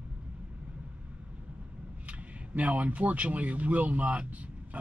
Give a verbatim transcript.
Now, unfortunately, it will not